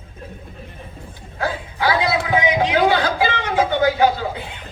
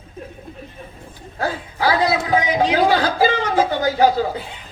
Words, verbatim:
ಅದೆಲ್ಲ ಬಿಟ್ಟರೆ ನೀವು ಹತ್ತಿರ ಬಂದಿದ್ದ ಬೈಸಾಸುರ